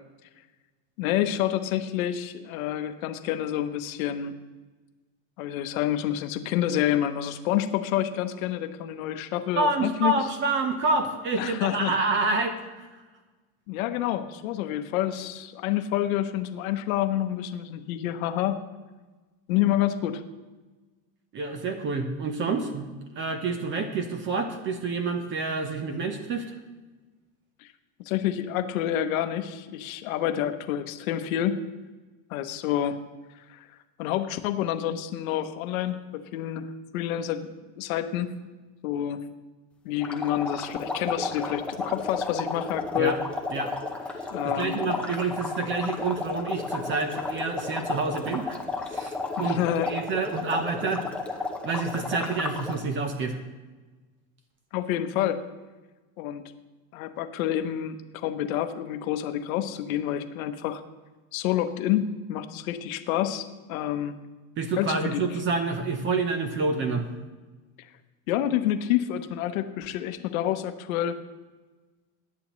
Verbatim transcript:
Ne, ich schaue tatsächlich äh, ganz gerne so ein bisschen, wie soll ich sagen, so ein bisschen so Kinderserien an. Also SpongeBob schaue ich ganz gerne, da kam eine neue Staffel auf SpongeBob, Netflix. Schwammkopf, ich bin bereit. Ja, genau, das war's auf jeden Fall. Das ist eine Folge, schön zum Einschlafen, noch ein bisschen, bisschen hihi, haha. Finde ich immer ganz gut. Ja, sehr cool. Und sonst? Äh, gehst du weg? Gehst du fort? Bist du jemand, der sich mit Menschen trifft? Tatsächlich aktuell eher gar nicht. Ich arbeite aktuell extrem viel. Also mein Hauptjob und ansonsten noch online bei vielen Freelancer-Seiten. So wie man das vielleicht kennt, was du dir vielleicht im Kopf hast, was ich mache aktuell. Ja, ja. Das gleiche noch, übrigens, das ist der gleiche Grund, warum ich zurzeit eher sehr zu Hause bin und lese und arbeite, weil sich das zeitlich einfach sonst nicht ausgeht. Auf jeden Fall. Und ich habe aktuell eben kaum Bedarf, irgendwie großartig rauszugehen, weil ich bin einfach so locked in, macht es richtig Spaß. Ähm, Bist du quasi sozusagen voll in einem Flow drin? Ja, definitiv. Also mein Alltag besteht echt nur daraus aktuell,